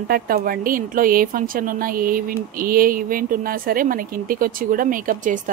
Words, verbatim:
Contact అవ్వండి. ఇంట్లో ఏ function ఉన్నా ఏ ఏ ఈవెంట్ ఉన్నా సరే మనకి ఇంటికి వచ్చి కూడా మేకప్ చేస్తారు.